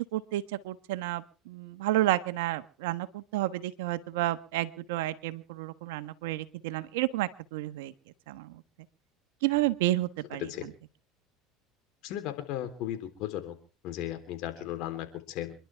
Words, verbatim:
করতে ইচ্ছা করছে না, উম ভালো লাগে না। রান্না করতে হবে দেখে হয়তোবা এক দুই টো আইটেম কোনরকম রান্না করে রেখে দিলাম। এরকম একটা তৈরি হয়ে গিয়েছে আমার মধ্যে। কিভাবে বের হতে বুঝতে পারি পেরেছি। এখান থেকে? আসলে ব্যাপারটা খুবই দুঃখজনক যে আপনি যার জন্য রান্না করছেন